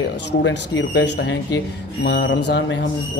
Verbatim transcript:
students की request है कि रमज़ान में हम